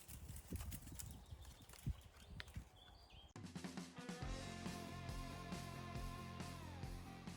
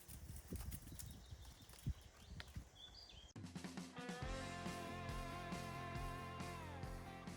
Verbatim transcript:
(no speech)